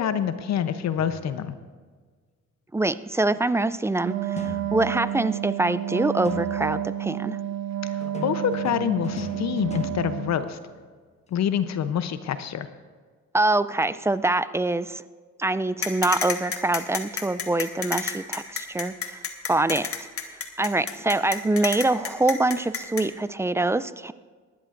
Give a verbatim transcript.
out in the pan if you're roasting them. Wait, so if I'm roasting them, what happens if I do overcrowd the pan? Overcrowding will steam instead of roast, leading to a mushy texture. Okay, so that is, I need to not overcrowd them to avoid the mushy texture. Got it. All right, so I've made a whole bunch of sweet potatoes.